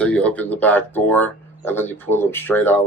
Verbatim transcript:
So you open the back door and then you pull them straight out